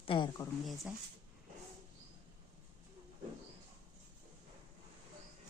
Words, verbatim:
तयार करून घ्यायचा आहे.